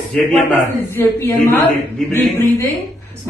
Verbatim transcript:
J P M R. What is this J P M R? Deep breathing. Deep breathing.